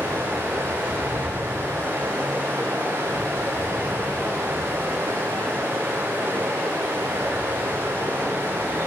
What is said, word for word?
(no speech)